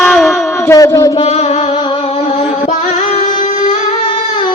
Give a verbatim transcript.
যদি মা